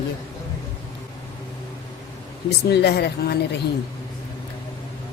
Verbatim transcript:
बिस्मिल्लाहिर्रहमानिर्रहीम।